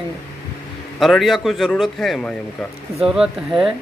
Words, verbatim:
अररिया को ज़रूरत है एम आई एम का? ज़रूरत है।